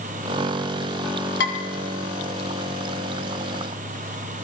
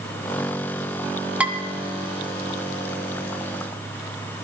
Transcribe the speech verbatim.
(no speech)